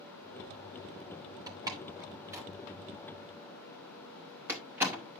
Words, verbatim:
(no speech)